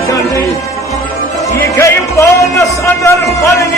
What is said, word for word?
Ika'y po na sa